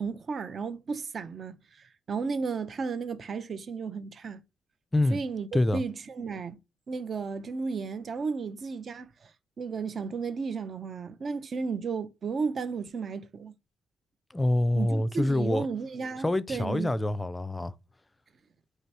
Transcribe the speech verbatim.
成块儿，然后不散嘛，然后那个它的那个排水性就很差，所以嗯，你就对的。可以去买那个珍珠岩。假如你自己家那个你想种在地上的话，那其实你就不用单独去买土了，你就哦，就自己用是我你自己家，稍微对你调一下就好了哈。